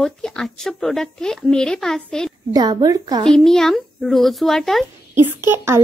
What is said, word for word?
बहुत ही अच्छा प्रोडक्ट है। मेरे पास है डाबर का प्रीमियम रोज वाटर। इसके